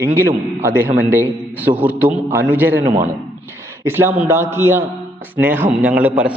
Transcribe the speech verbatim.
എങ്കിലും അദ്ദേഹം എൻ്റെ സുഹൃത്തും അനുചരനുമാണ്. ഇസ്ലാം ഉണ്ടാക്കിയ സ്നേഹം ഞങ്ങൾ പരസ്പരം